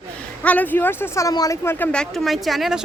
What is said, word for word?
Hello viewers, আসসালামু আলাইকুম, welcome back to my channel.